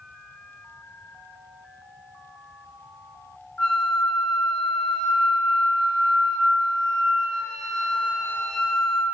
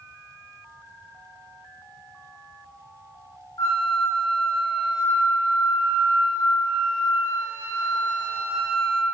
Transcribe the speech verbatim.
(no speech)